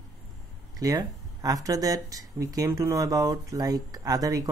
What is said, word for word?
Clear? After that we came to know about like other economic